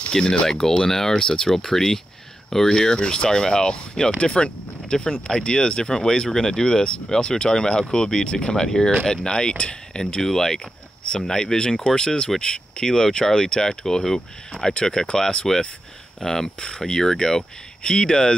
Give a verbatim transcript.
getting into that golden hour, so it's real pretty over here. We were just talking about how, you know, different different ideas, different ways we're gonna do this. We also were talking about how cool it'd be to come out here at night and do like some night vision courses, which Kilo Charlie Tactical, who I took a class with um, a year ago, he does